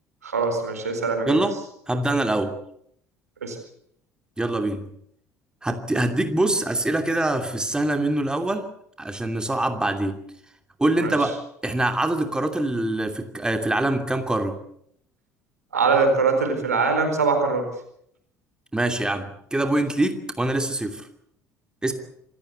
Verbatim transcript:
خلاص ماشي، اسأل انا يلا جاهز. هبدأ انا الاول. اسأل. يلا بينا. هد- هديك بص اسئله كده في السهله منه الاول عشان نصعب بعدين. قول لي انت ماشي. بقى، احنا عدد القارات اللي في الك- آه، في العالم كام قاره؟ عدد القارات اللي في العالم سبع قارات. ماشي يا عم، كده بوينت ليك وانا لسه صفر. اسال.